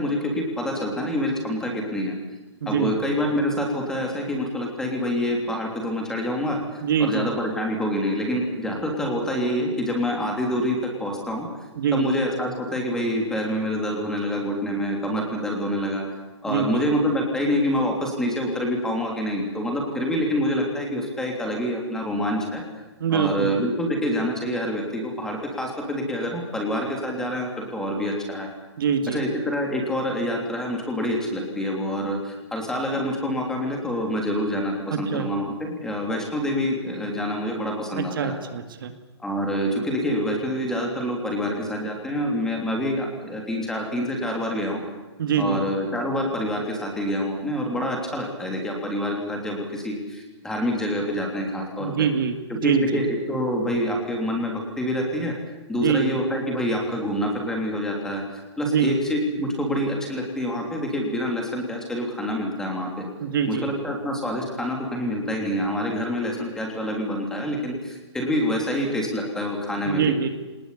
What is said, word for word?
मुझे क्योंकि पता चलता है ना कि मेरी क्षमता कितनी है। अब जी। कई बार मेरे साथ होता है ऐसा कि मुझको लगता है कि भई ये पहाड़ पे तो मैं चढ़ जाऊँगा जी, और जी। ज़्यादा परेशानी होगी नहीं। लेकिन ज़्यादातर होता यही है कि जब मैं आधी दूरी तक पहुँचता हूँ, तब जी। मुझे एहसास होता है कि भई पैर में मेरे दर्द होने लगा, घुटने में, कमर में दर्द होने लगा और जी। मुझे मतलब लगता ही नहीं कि मैं वापस नीचे उतर भी पाऊँगा कि नहीं। तो मतलब फिर भी लेकिन मुझे लगता है कि उसका एक अलग ही अपना रोमांच है और बिल्कुल। बिल्कुल देखिए जाना चाहिए हर व्यक्ति को पहाड़ पे, ख़ास तौर पे देखिए अगर आप परिवार के साथ जा रहे हैं फिर तो और भी अच्छा है। जी, अच्छा जी। इसी तरह एक और यात्रा है मुझको बड़ी अच्छी लगती है वो और हर साल अगर मुझको मौका मिले तो मैं ज़रूर जाना पसंद अच्छा। करूँगा वहाँ पे। अ, वैष्णो देवी अ, जाना मुझे बड़ा पसंद अच्छा, आता है। अच्छा, अच्छा। और चूँकि देखिए वैष्णो देवी ज़्यादातर लोग परिवार के साथ जाते हैं और मैं मैं भी अ, तीन चार तीन से चार बार गया हूँ जी, जी। और चारों बार परिवार के साथ ही गया हूँ अपने और बड़ा अच्छा लगता है देखिए आप परिवार के साथ जब किसी धार्मिक जगह पे जाते हैं ख़ास तौर पे। जी, जी। क्योंकि जी, देखिए जी। एक तो भई आपके मन में भक्ति भी रहती है, दूसरा जी। ये होता है कि भई आपका घूमना-फिरना भी हो जाता है। प्लस जी। एक चीज़ मुझको बड़ी अच्छी लगती है वहाँ पे देखिए बिना लहसुन-प्याज़ का जो खाना मिलता है वहाँ पे, जी, मुझको जी। लगता है उतना स्वादिष्ट खाना तो कहीं मिलता ही नहीं है। हमारे घर में लहसुन-प्याज़ वाला भी बनता है लेकिन फिर भी वैसा ही टेस्ट लगता है वो खाने में जी, भी। जी।